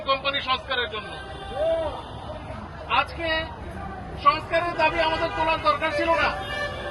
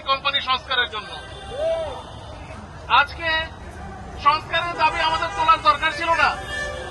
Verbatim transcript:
Company সংস্কারের জন্য। আজকে সংস্কারের দাবি আমাদের তোলার দরকার ছিল না।